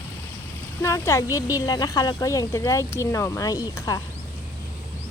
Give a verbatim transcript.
นอกจากยืดดินแล้วนะคะเราก็ยังจะได้กินหน่อไม้อีกค่ะ